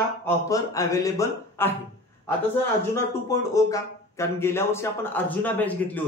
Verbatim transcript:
Offer available आहे. आता sir अर्जुना two point ओ का? कारण गेल्या वर्षी आपण अर्जुना बॅच घेतली होती.